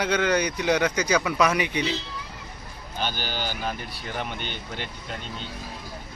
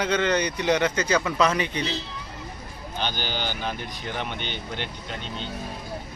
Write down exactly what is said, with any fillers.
नगर येथील रस्त्याची आपण पाहणी केली। आज नांदेड शहरामध्ये बऱ्याच ठिकाणी मी